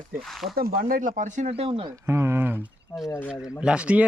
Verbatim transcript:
మొత్తం బండ ఇట్లా పరిచినట్టే ఉన్నది. Last year